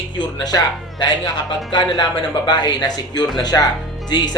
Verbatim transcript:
secure na siya. Dahil nga kapag ka nalaman ng babae na secure na siya, si